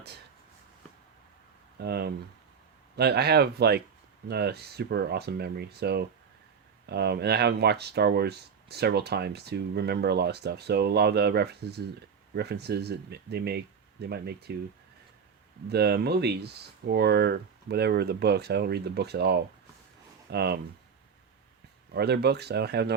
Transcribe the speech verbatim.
Um, I have like not a super awesome memory, so um, and I haven't watched Star Wars several times to remember a lot of stuff. So a lot of the references references that they make they might make to the movies or whatever the books. I don't read the books at all. Um, are there books? I don't have no.